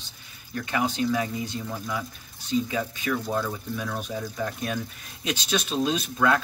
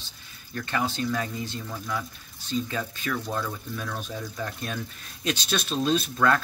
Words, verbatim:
your calcium, magnesium, whatnot. So you've got pure water with the minerals added back in. It's just a loose bracket